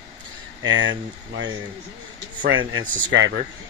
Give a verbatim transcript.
And my friend and subscriber